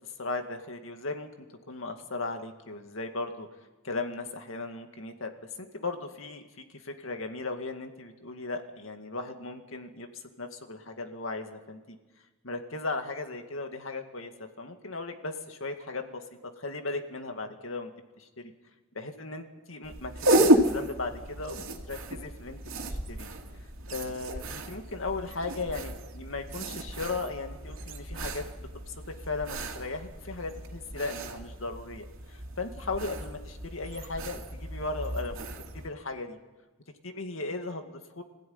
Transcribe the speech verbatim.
الصراع الداخلي دي، وإزاي ممكن تكون مأثّرة عليكِ، وإزاي برضه كلام الناس أحيانًا ممكن يتعب، بس أنتِ برضه في فيكِ فكرة جميلة وهي إن أنتِ بتقولي لأ، يعني الواحد ممكن يبسط نَفْسه بالحاجة اللي هو عايزها، فأنتِ مركّزة على حاجة زي كده ودي حاجة كويسة، فممكن أقول لِك بس شوية حاجات بسيطة تخلّي بالِك منها بعد كده وأنتِ بتشتري، بحيث إن أنتِ م ما تحسّيش بالذنب بعد كده وتركّزي في اللي أنتِ بتشتريه. آآ أنتِ ممكن أول حاجة يعني ما يكونش الشرا يعني أنتِ قُلتِ إن في حاجات بتبسطِك فعلًا وبتريحِك، وفي حاجات بتحسي لأ إنها مش ضرورية، فأنتِ حاولي قبل ما تشتري أي حاجة تجيبي ورقة وقلم وتكتبي الحاجة دي، وتكتبي هي إيه اللي هتضيفه